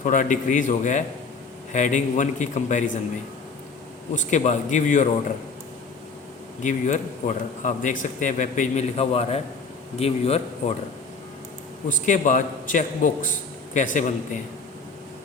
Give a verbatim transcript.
थोड़ा डिक्रीज़ हो गया है हेडिंग वन की कंपैरिजन में। उसके बाद give your order, give your order आप देख सकते हैं वेब पेज में लिखा हुआ आ रहा है गिव योर ऑर्डर। उसके बाद चेक बॉक्स कैसे बनते हैं,